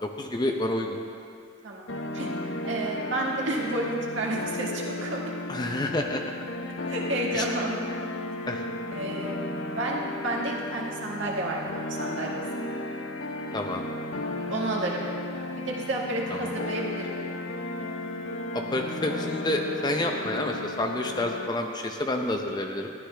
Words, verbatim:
dokuz gibi bana uygun. Tamam. Eee, ben de boyumu çıkardım, ses çok komik. Heyecanlandım. Eee, ben bende iki tane sandalye var, kapı sandalyesi. Tamam. Onu alırım. Bir de bize aperatif Tamam. hazırlayabilirim. Aperatif hepsini de sen yapma ya. Mesela sandviç tarzı falan bir şeyse ben de hazırlayabilirim.